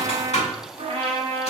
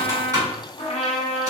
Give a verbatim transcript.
(no speech)